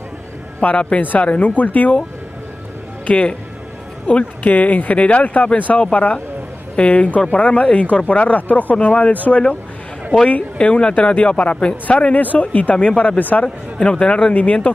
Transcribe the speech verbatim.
para pensar en un cultivo que, que en general estaba pensado para eh, incorporar, incorporar rastrojos nomás del suelo. Hoy es una alternativa para pensar en eso y también para pensar en obtener rendimientos